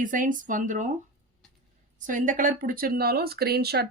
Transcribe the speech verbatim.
Designs வந்துரும். So இந்த colour பிடிச்சிருந்தாலும் ஸ்க்ரீன்ஷாட்